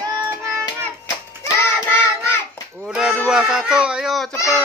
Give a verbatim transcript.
Semangat. Semangat. Udah dua satu, ayo cepet.